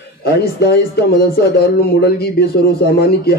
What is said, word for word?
आहिस्ता आहिस्ता मदरसा दारुल उलूम मुड़लगी बेसरो सामानी के